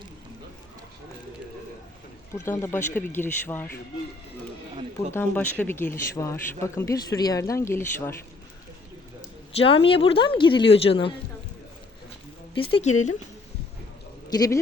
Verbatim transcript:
Buradan da başka bir giriş var. Buradan başka bir geliş var. Bakın bir sürü yerden geliş var. Camiye buradan mı giriliyor canım? Biz de girelim. Girebilir